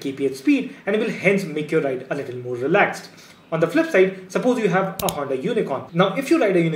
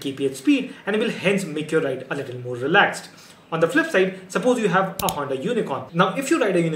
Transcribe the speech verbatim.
Keep it at speed and will hence make your ride a little more relaxed. On the flip side, suppose you have a Honda Unicorn. Now if you ride a Unicorn